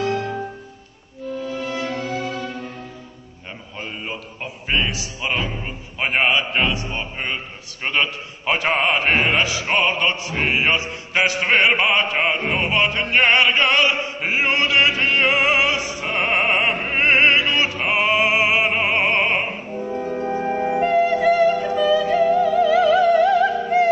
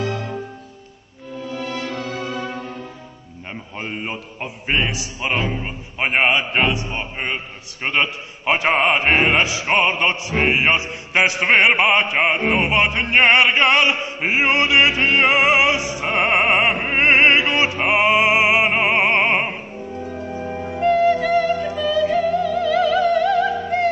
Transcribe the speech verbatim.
Nem hallod a vészharang, anyád gyászba öltözködött, atyád éles kardot szíjaz, testvérbátyád lovat nyergel, Judit jössze még utánam.